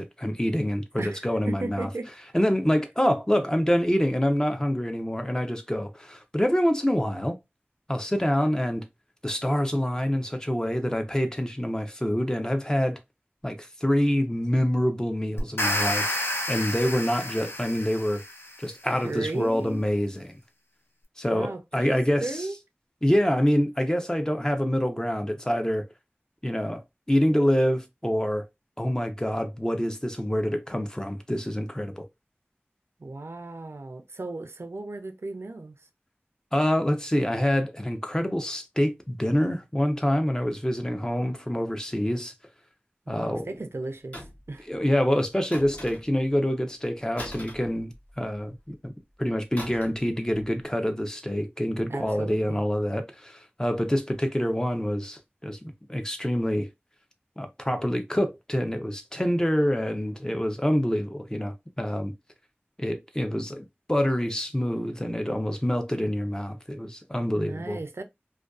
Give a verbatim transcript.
I'm eating and or that's going in my mouth. And then like, oh, look, I'm done eating and I'm not hungry anymore. And I just go. But every once in a while, I'll sit down and the stars align in such a way that I pay attention to my food. And I've had like three memorable meals in my life. And they were not just, I mean, they were just out of this world amazing. So wow, I, I guess, three? yeah, I mean, I guess I don't have a middle ground. It's either, you know, eating to live or, oh my God, what is this and where did it come from? This is incredible. Wow. So, so what were the three meals? Uh, let's see. I had an incredible steak dinner one time when I was visiting home from overseas. Uh, steak is delicious. Yeah, well, especially this steak. You know, you go to a good steakhouse and you can uh, pretty much be guaranteed to get a good cut of the steak and good quality Absolutely. and all of that. Uh, but this particular one was just extremely uh, properly cooked, and it was tender, and it was unbelievable. You know, um, it it was like buttery smooth, and it almost melted in your mouth. It was unbelievable. Nice. That